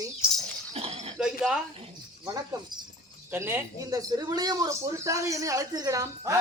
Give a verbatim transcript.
லோகிதா வணக்கம் கண்ணே. இந்த சிறுவனையும் ஒரு பொருட்டாக என்னை அழைத்தீர்களாம்.